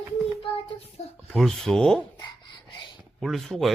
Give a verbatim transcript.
힘이 빠졌어. 벌써? 원래 수가